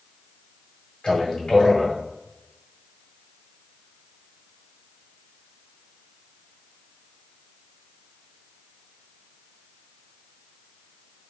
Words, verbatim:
Calent Torre.